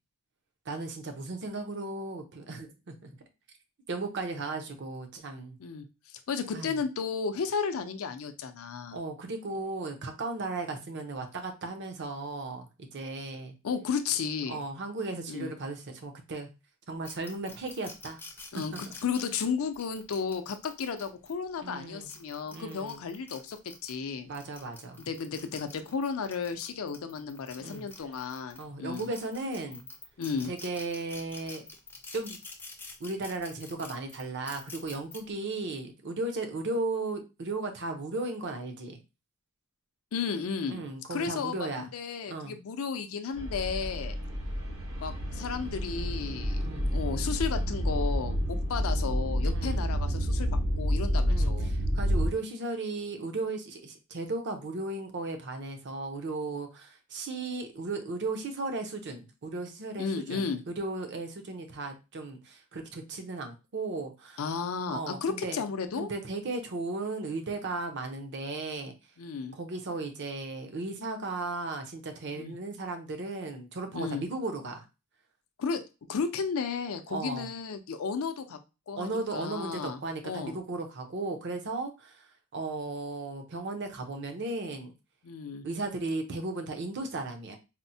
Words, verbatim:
나는 진짜 무슨 생각으로 영국까지 가가지고 참, 음. 맞아. 아유, 그때는 또 회사를 다닌 게 아니었잖아. 어, 그리고 가까운 나라에 갔으면 왔다 갔다 하면서 이제, 어, 그렇지. 어, 한국에서 진료를 음. 받을 수 있어요. 정말 그때 정말 젊음의 패기였다. 어, 그, 그리고 또 중국은 또 가깝기라도 하고 코로나가 음, 아니었으면 그 병원 갈 음, 일도 없었겠지. 맞아, 맞아. 근데, 근데 그때 갑자기 코로나를 시기에 얻어맞는 바람에 음, 삼 년 동안, 어, 음, 영국에서는 음, 되게 좀 우리나라랑 제도가 많이 달라. 그리고 영국이 의료제, 의료, 의료가 다 무료인 건 알지? 음, 음. 응, 거기 다 그래서 무료야. 맞는데 그게 어, 무료이긴 한데, 막 사람들이 응, 어, 수술 같은 거 못 받아서 옆에 응, 나라 가서 수술 받고 응. 이런다면서. 그래가지고 의료시설이, 의료 시- 시- 제도가 무료인 거에 반해서 의료 시, 의료, 의료시설의 수준, 의료시설의 응, 수준, 응. 의료의 수준이 다 좀 그렇게 좋지는 않고, 아, 아, 어, 그렇겠지, 근데, 아무래도? 근데 되게 좋은 의대가 많은데, 응, 거기서 이제 의사가 진짜 응, 되는 사람들은 졸업하고 다 응. 미국으로 가. 그래, 그렇겠네. 어, 거기는 이 언어도 같고 언어도, 언어 문제도 하니까, 없고 하니까 다 어, 미국으로 가고, 그래서, 어, 병원에 가보면은 음. 의사들이 대부분 다 인도 사람이야.